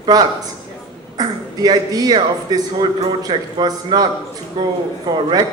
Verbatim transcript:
But the idea of this whole project was not to go for record